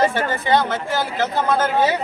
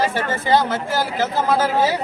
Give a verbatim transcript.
ಸದಸ್ಯ ಮತ್ತೆ ಅಲ್ಲಿ ಕೆಲಸ ಮಾಡೋರಿಗೆ